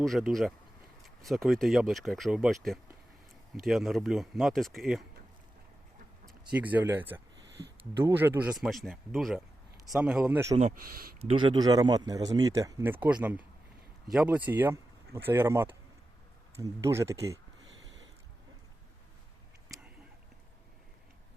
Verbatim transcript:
Дуже-дуже соковите яблучко, якщо ви бачите, от я роблю натиск і сік з'являється. Дуже-дуже смачне. Дуже. Саме головне, що воно дуже-дуже ароматне. Розумієте, не в кожному яблуці є оцей аромат. Дуже такий.